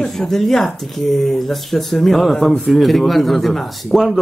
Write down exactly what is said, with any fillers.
C'ho degli atti che l'associazione mia no, no, che riguardano De Masi. Quando